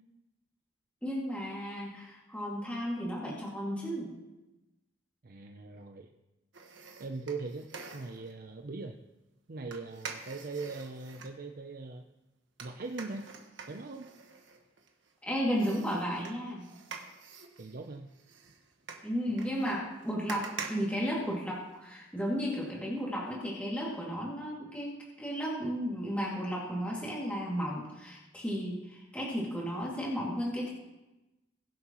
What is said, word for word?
Nhưng mà hòn than thì nó phải tròn chứ. À rồi, để mình thua thiệt á, cái này ờ, bí rồi. Cái này ờ, phải phải ờ, phải phải phải ờ, vải phải không ta? Phải nó không? Ê, gần giống quả vải nha. Đừng dốt không? Ừ, nhưng mà bột lọc thì cái lớp bột lọc giống như kiểu cái bánh bột lọc ấy, thì cái lớp của nó nó cái cái lớp mà bột lọc của nó sẽ là mỏng, thì cái thịt của nó sẽ mỏng hơn cái